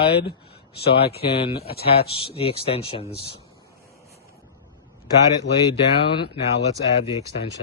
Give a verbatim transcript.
so I can attach the extensions. Got it laid down. Now let's add the extension.